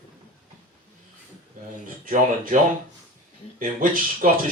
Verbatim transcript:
And John and John. In which Scottish